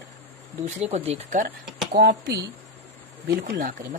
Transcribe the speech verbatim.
दूसरे को देखकर कॉपी बिल्कुल ना करें।